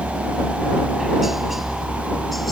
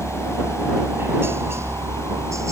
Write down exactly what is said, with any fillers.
(no speech)